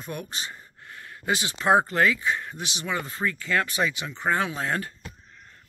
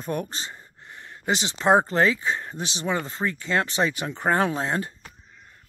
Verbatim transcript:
Folks, this is Park Lake. This is one of the free campsites on Crown Land.